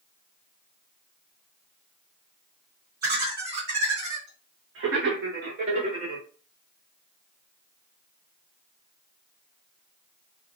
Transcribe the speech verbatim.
(no speech)